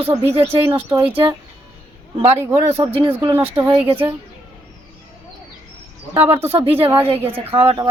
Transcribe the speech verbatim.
সব ভিজেছেই, নষ্ট হয়েছে, বাড়ি ঘরের সব জিনিসগুলো নষ্ট হয়ে গেছে, আবার তো সব ভিজে ভাজে গেছে, খাওয়াটা